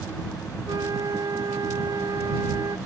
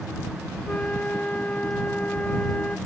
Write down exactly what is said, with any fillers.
(no speech)